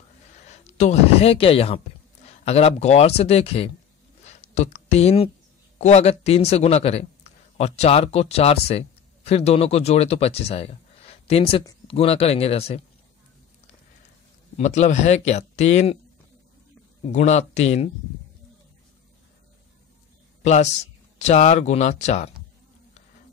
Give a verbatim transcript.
तो है क्या यहाँ पे, अगर आप गौर से देखें तो तीन को अगर तीन से गुना करें और चार को चार से, फिर दोनों को जोड़े तो पच्चीस आएगा। तीन से गुना करेंगे जैसे, मतलब है क्या, तीन गुना तीन प्लस चार गुना चार,